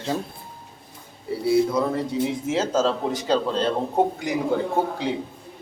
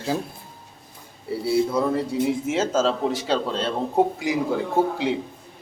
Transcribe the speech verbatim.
দেখেন এই ধরনের জিনিস দিয়ে তারা পরিষ্কার করে এবং খুব ক্লিন করে, খুব ক্লিন।